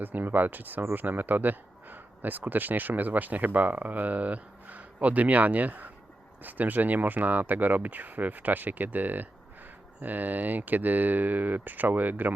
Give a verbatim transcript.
z nim walczyć. Są różne metody. Najskuteczniejszym jest właśnie chyba e, odymianie, z tym, że nie można tego robić w, w czasie, kiedy, e, kiedy pszczoły gromadzi.